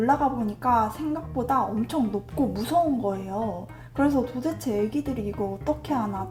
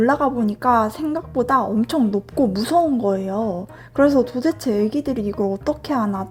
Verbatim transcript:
올라가 보니까 생각보다 엄청 높고 무서운 거예요. 그래서 도대체 애기들이 이걸 어떻게 하나